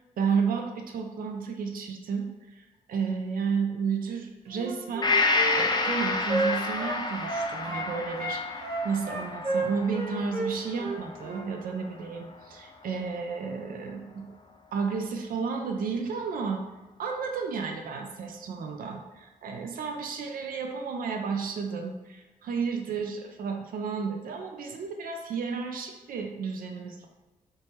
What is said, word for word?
Berbat bir toplantı geçirdim. Eee, yani müdür resmen tamam profesyonel konuştu. Hani böyle bir nasıl anlatsam mobbing tarzı bir şey yapmadı ya da ne bileyim eee, agresif falan da değildi ama anladım yani ben ses tonundan. Eee, sen bir şeyleri yapamamaya başladın. Hayırdır fa- falan dedi ama bizim de biraz hiyerarşik bir düzenimiz